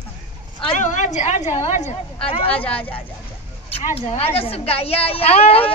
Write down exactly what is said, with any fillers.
आज आज आज आज आज आज आज आज आज आज आज सुगाया